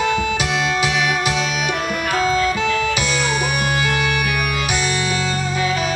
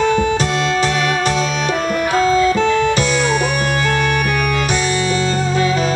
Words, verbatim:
(no speech)